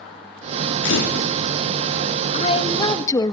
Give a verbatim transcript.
I love to